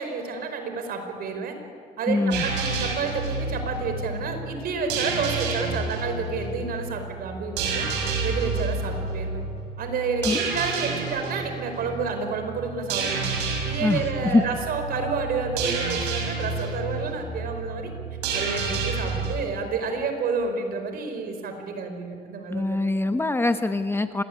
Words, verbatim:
வச்சாங்கன்னா கண்டிப்பா சாப்பிட்டு போயிருவேன். அதே ம். தக்காளி தக்காளி தொக்குக்கு சப்பாத்தி வச்சாங்கன்னா, இட்லி வச்சாலும், தோசை வச்சாலும் ச தக்காளி தொக்கு எதுனாலும் சாப்பிட்டுக்கலாம் அப்படின்ட்டு, எது வச்சாலும் சாப்பிட்டு போயிருவேன். அந்த என்னைக்காவது வச்சுட்டாங்கன்னா, அன்னைக்கு நான் குழம்பு அந்த குழம்பு கூட நான் சாப்பிடுவேன். இதே ம். வேற ரசம், கருவாடு அந்த மாரி வச்சாங்கன்னா, ரசம், கருவாடுலாம் நான் தேவையான மாரி அத வச்சு சாப்பிட்டு, அது அதுவே போதும் அப்படின்ற மாரி சாப்பிட்டுட்டு கிளம்பிருவேன். அந்த மாரி ம். தான். நீங்க ரொம்ப அழகா சொன்னீங்க.